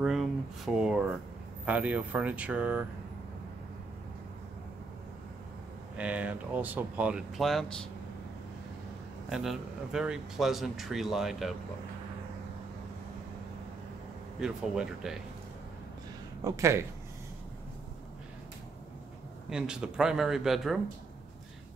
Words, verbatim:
room for patio furniture and also potted plants, and a, a very pleasant tree-lined outlook. Beautiful winter day. Okay, into the primary bedroom.